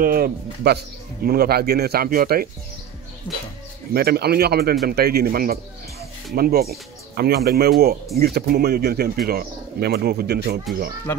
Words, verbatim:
bas mën nga faa génnee champion tey mais tamit am na ñoo xamante ne tam tey jii nii man man boog am ñoo xam dañ may woo ngir sa pour ma mën a jënd seen pigeon mais ma duma fa jënd sama pigeon